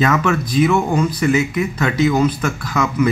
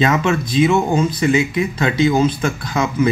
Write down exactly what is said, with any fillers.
यहाँ पर zero ohms से लेके थर्टी ओम्स तक का आप